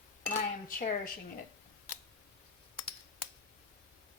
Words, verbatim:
I am cherishing it.